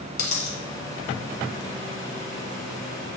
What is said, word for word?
(no speech)